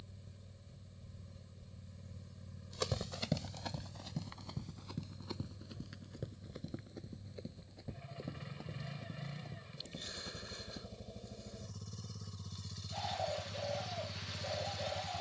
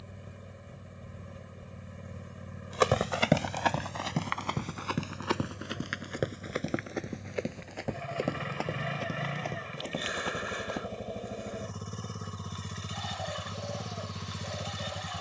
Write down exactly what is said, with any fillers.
(no speech)